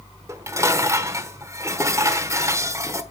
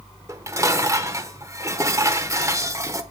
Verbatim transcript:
(no speech)